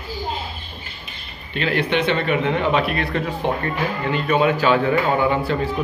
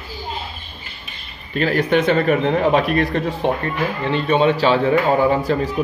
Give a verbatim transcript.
ठीक है ना। इस तरह से हमें कर देना है। अब बाकी के इसका जो सॉकेट है यानी जो हमारा चार्जर है और आराम से हम इसको